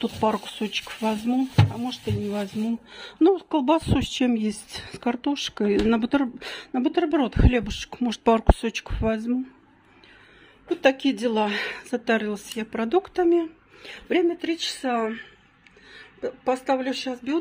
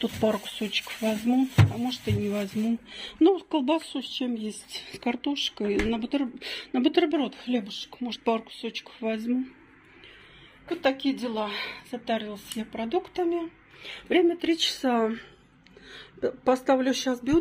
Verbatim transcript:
Тут пару кусочков возьму, а может и не возьму. Ну, колбасу с чем есть? С картошкой. На, бутер... на бутерброд хлебушек. Может, пару кусочков возьму. Вот такие дела. Затарилась я продуктами. Время три часа. Поставлю сейчас блюдо.